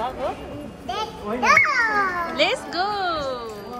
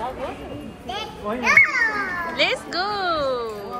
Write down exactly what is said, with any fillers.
Let's go.